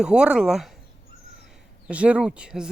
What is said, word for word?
Горло жируть.